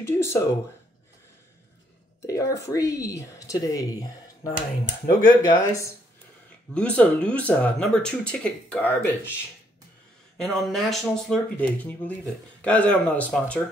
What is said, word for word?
do so. They are free today. Nine. No good, guys. Loser, loser. Number two ticket, garbage. And on National Slurpee Day, can you believe it? Guys, I'm not a sponsor.